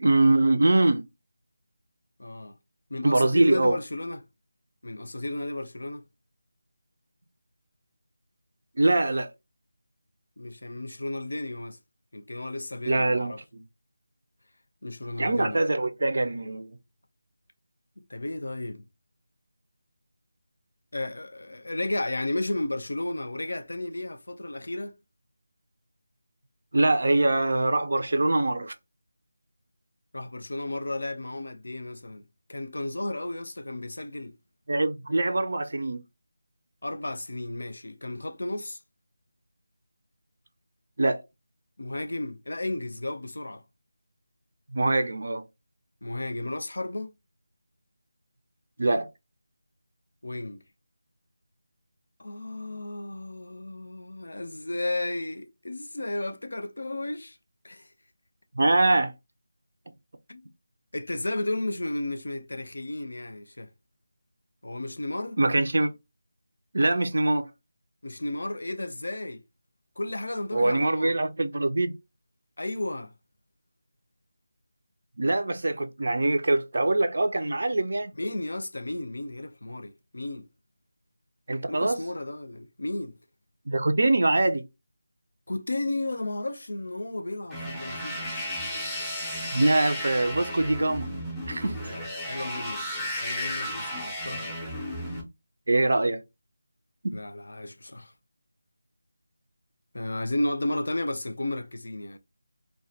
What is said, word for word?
امم اه، من اساطير برازيلي نادي اه. برشلونة. من اساطير نادي برشلونة. لا لا مش مش رونالدينيو مثلا؟ يمكن هو لسه بيلعب لا ما لا. اعرفش. مش يا عم رونالدينيو. اعتذر واتجن. طب ايه طيب؟ آه آه، رجع يعني مشي من برشلونة ورجع تاني ليها في الفترة الأخيرة. لا هي راح برشلونة مرة. راح برشلونة مرة، لعب معاهم قد ايه مثلا؟ كان كان ظاهر قوي يا اسطى، كان بيسجل. لعب لعب أربع سنين. أربع سنين ماشي، كان خط نص. لا مهاجم؟ لا انجز جاوب بسرعة. مهاجم اه. مهاجم راس حربة. لا وينج. آه ازاي ازاي ما افتكرتوش؟ ها. انت ازاي بتقول مش من مش من التاريخيين يعني؟ مش فاهم. هو مش نيمار؟ ما كانش. لا مش نيمار. مش نيمار؟ ايه ده ازاي؟ كل حاجة تنطبق هو على نيمار نيمار. بيلعب في البرازيل. ايوه. لا بس كنت يعني كنت اقول لك اه كان معلم يعني. مين يا اسطى؟ مين مين غير حماري؟ مين؟ انت لوكاس خلاص. مورا ده ولا مين؟ مين؟ ده كوتينيو عادي. كوتاني؟ انا ما اعرفش ان هو بيلعب اصلا. ما في بوسكو دي جاما. يا ابن اللعيبة. ايه رأيك؟ لا لا، عايش بصراحة. آه، عايزين نقعد مرة تانية بس نكون مركزين يعني.